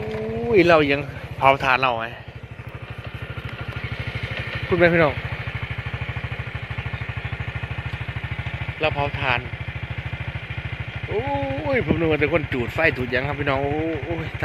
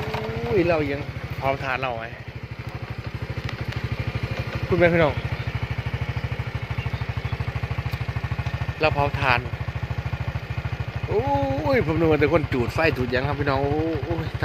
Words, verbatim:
อุ้ยเรายังเผาถ่านเราไงคุณแม่พี่น้องเราเผาถ่านโอ้ยผมนึกว่าแต่คนจูดไฟจูดยังครับพี่น้องโอ้ย